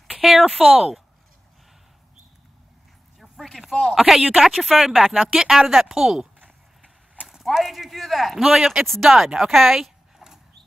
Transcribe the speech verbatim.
careful. It's your freaking fault. Okay, you got your phone back. Now get out of that pool. Why did you do that? William, it's done, okay?